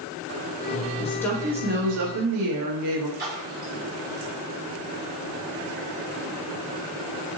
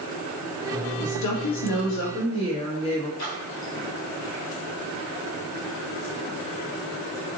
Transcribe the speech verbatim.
He stuck his nose up in the air and gave a